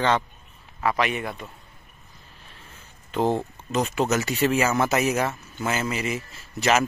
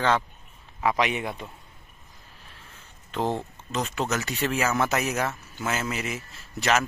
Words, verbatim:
आप आप आइएगा तो तो दोस्तों गलती से भी यहाँ मत आइएगा। मैं मेरे जान